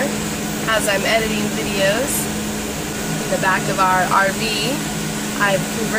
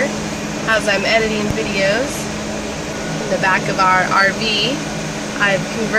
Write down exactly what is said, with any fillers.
as I'm editing videos. In the back of our R V, I've converted